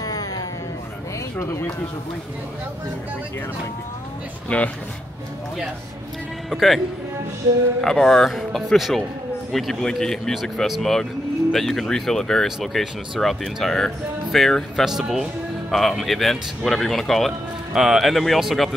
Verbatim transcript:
I'm sure the Winkies are blinking. Winky and a Blinky. No. Yes. Okay. Have our official Winky Blinky Music Fest mug that you can refill at various locations throughout the entire fair, festival, um, event, whatever you want to call it. Uh, and then we also got this